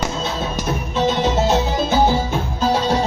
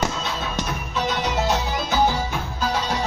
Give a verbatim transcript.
(no speech)